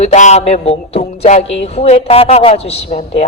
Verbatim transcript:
그 다음에 몸 동작이 후에 따라와 주시면 돼요.